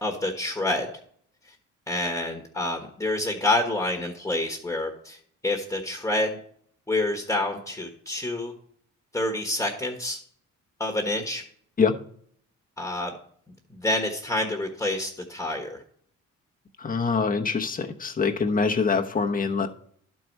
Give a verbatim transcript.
of the tread. And um, there's a guideline in place where if the tread wears down to two thirty seconds of an inch, Yep. uh, then it's time to replace the tire. Oh, interesting. So they can measure that for me and let